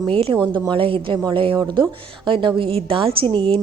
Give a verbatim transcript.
ಮೇಲೆ ಒಂದು ಮೊಳೆ ಇದ್ದರೆ ಮೊಳೆ ಹೊಡೆದು ನಾವು ಈ ದಾಲ್ಚಿನ್ನಿ ಏನು